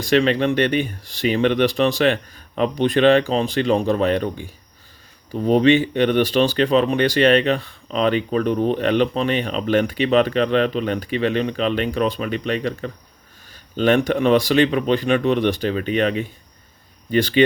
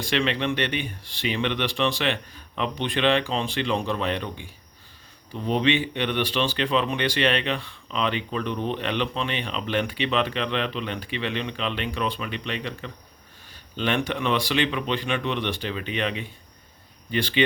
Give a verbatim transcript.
जैसे magnet they the, same resistance है, अब पूछ रहा है कौन सी लॉन्गर वायर होगी, तो वो भी रेजिस्टेंस के फार्मूले से आएगा, are equal to rho L upon ए। अब लेंथ की बात कर रहा है तो लेंथ की वैल्यू निकाल लेंगे क्रॉस मल्टीप्लाई कर कर। Length inversely proportional to resistivity आ गई, जिसकी